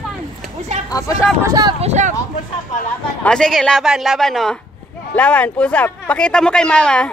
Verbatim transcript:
Push up, push up. Push up, push up, push up. Push up, laban. O sige, laban, laban o. Laban, push up. Pakita mo kay mama.